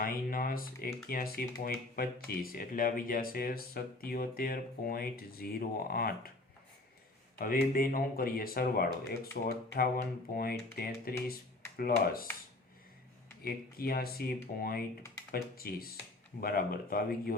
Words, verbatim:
Minus એક્યાસી point પચીસ એટલે આવી જશે સત્યોતેર પોઈન્ટ ઝીરો આઠ। હવે બેનો શું કરીએ સરવાળો એકસો અઠ્ઠાવન પોઈન્ટ તેત્રીસ પ્લસ એક્યાસી પોઈન્ટ પચીસ બરાબર તો આવી ગયો